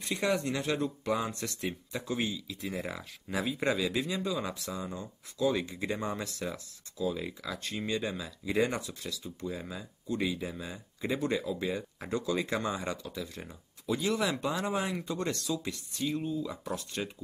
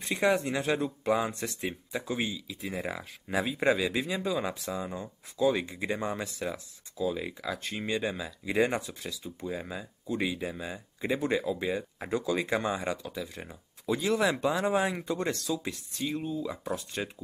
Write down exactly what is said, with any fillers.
přichází na řadu plán cesty, takový itinerář. Na výpravě by v něm bylo napsáno, v kolik kde máme sraz, v kolik a čím jedeme, kde na co přestupujeme, kudy jdeme, kde bude oběd a do kolika má hrad otevřeno. V oddílovém plánování to bude soupis cílů a prostředků.